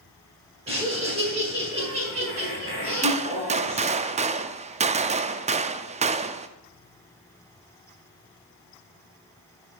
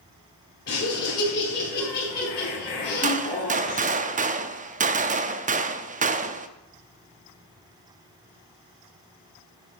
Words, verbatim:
(no speech)